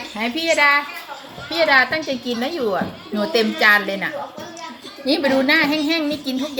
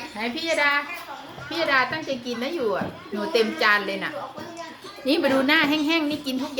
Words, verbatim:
ไหนพี่ยดาพี่ยดาตั้งใจกินแล้วอยู่อ่ะหนูเต็มจานเลยน่ะนี่ไปดูหน้าแห้งๆนี่กินทุกอย่าง